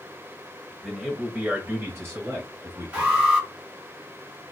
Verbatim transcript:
then it will be our duty to select if we can.